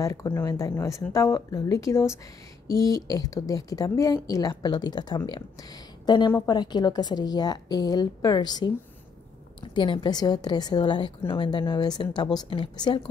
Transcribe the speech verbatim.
con noventa y nueve centavos los líquidos y estos de aquí también y las pelotitas también. Tenemos por aquí lo que sería el Percy. Tiene precio de trece dólares con noventa y nueve centavos en especial.